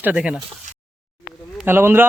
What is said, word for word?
এটা দেখে না। হ্যালো বন্ধুরা,